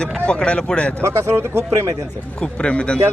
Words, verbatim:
ते पकडायला पुढे येतात. बकासूरवरती खूप प्रेम आहे त्यांचं. खूप प्रेम आहे त्यांचं.